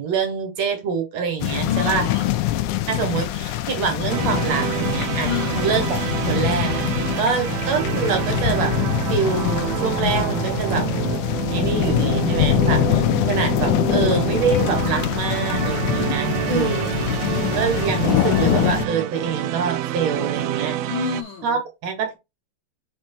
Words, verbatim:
เรื่องเจ้ทุกข์อะไรอย่างเงี้ยใช่ป่ะถ้าสมมติผิดหวังเรื่องความรักอย่างเงี้ยอ่ะเรื่องของคนแรกก็ก็คือเราก็จะแบบฟิลช่วงแรกมันก็จะแบบไอ้นี่อยู่นี่ใช่ไหมค่ะขนาดแบบเออไม่ได้แบบรักมากอะไรอย่างนี้นะคือก็ยังรู้สึกเลยว่าแบบเออตัวเองก็เฟลอะไรอย่างเงี้ยพ่อกับแม่ก็